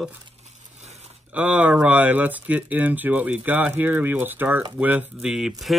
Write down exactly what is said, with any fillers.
All right, let's get into what we got here. We will start with the pin.